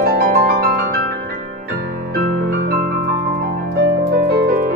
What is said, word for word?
(no speech)